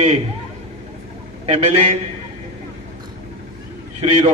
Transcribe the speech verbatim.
M L A Shri